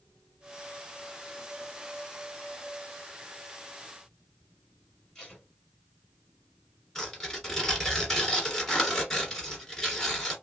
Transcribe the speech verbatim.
(no speech)